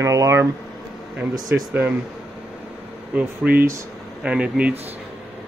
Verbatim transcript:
an alarm and the system will freeze, and it needs